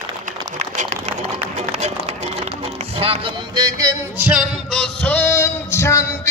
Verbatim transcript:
사금 되긴 천 것은 잔디